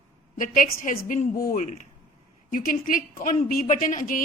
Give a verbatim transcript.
The text has been bold. You can click on B button again